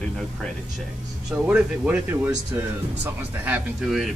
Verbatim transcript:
do no credit checks. So what if it what if it was to something was to happen to it?